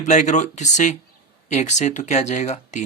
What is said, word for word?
Apply करो किससे, एक से, तो क्या आ जाएगा तीन।